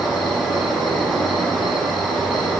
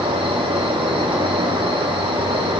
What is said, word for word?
(no speech)